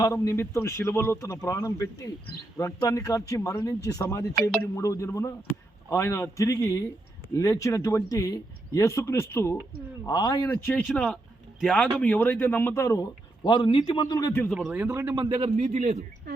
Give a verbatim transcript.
ఆహారం నిమిత్తం శిలువలో తన ప్రాణం పెట్టి రక్తాన్ని కార్చి మరణించి సమాధి చేయబడి మూడవ దినమున ఆయన తిరిగి లేచినటువంటి యేసుక్రీస్తు ఆయన చేసిన త్యాగం ఎవరైతే నమ్ముతారో వారు నీతిమంతులుగా తీర్చబడతారు. ఎందుకంటే మన దగ్గర నీతి లేదు.